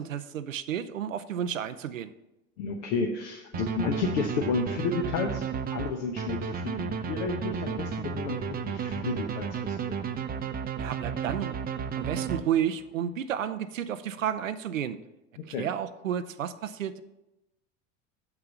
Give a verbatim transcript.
Teste besteht, um auf die Wünsche einzugehen. Okay. Also manche Gäste wollen viele Details, andere sind schnell zufrieden. Wie lenke ich am besten, wenn jemand wirklich viele Details wissen will? Ja, bleib dann am besten ruhig und biete an, gezielt auf die Fragen einzugehen. Okay. Erklär auch kurz, was passiert,